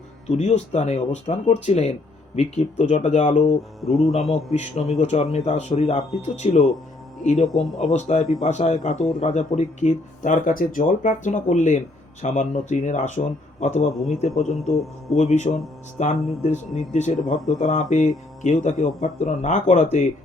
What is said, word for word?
তুরীয় স্থানে অবস্থান করছিলেন। বিক্ষিপ্ত জটাজাল ও রুরু নামক কৃষ্ণ মৃগচর্মে তার শরীর আবৃত ছিল। এইরকম অবস্থায় পিপাসায় কাতর রাজা পরীক্ষিত তার কাছে জল প্রার্থনা করলেন। সামান্য তৃণের আসন অথবা ভূমিতে পর্যন্ত উপবেশন স্থান নির্দেশ নির্দেশের ভদ্রতা না পেয়ে কেউ তাকে অভ্যর্থনা না করাতে